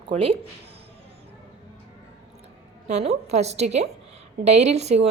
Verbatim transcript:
ಹಾಕ್ಕೊಳ್ಳಿ. ನಾನು ಫಸ್ಟಿಗೆ ಡೈರಿಲಿ ಸಿಗುವ